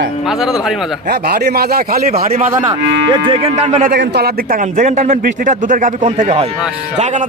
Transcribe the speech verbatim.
মাজাটা তো ভারী মাজা। হ্যাঁ ভারী মাজা, খালি ভারী মাজা না, এর যেখানে টানবেন দেখেন তলার দিক তাকান, যেখানে টানবেন বিশ লিটার দুধের গাভী কোন থেকে হয়।